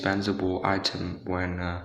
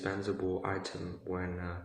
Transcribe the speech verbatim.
expendable item when uh,